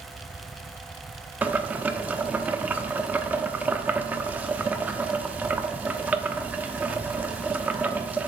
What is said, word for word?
(no speech)